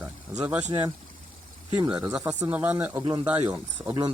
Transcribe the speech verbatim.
że właśnie Himmler, zafascynowany oglądając, oglądając